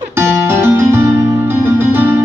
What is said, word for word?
(no speech)